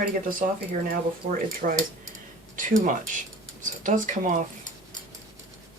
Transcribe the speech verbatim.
Try to get this off of here now before it dries too much. So it does come off